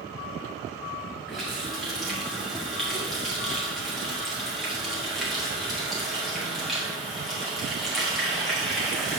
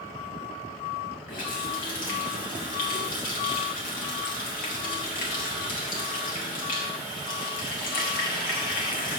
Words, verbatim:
(no speech)